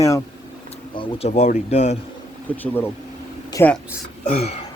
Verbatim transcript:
uh, which I've already done. Put your little caps uh,